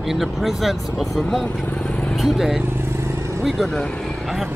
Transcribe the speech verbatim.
in the presence of a monk. Today we're gonna have